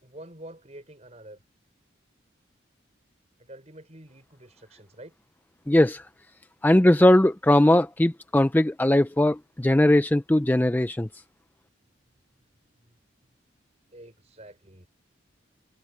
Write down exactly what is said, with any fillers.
one war creating another, it ultimately lead to destructions, right? Yes, unresolved trauma keeps conflict alive for generation to generations. Exactly.